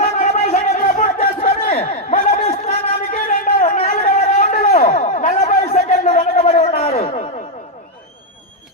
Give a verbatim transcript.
మొదటి స్థానానికి రెండవ నాలుగవ రౌండ్ లో నలభై సెకండ్లు వెనకబడి ఉన్నారు.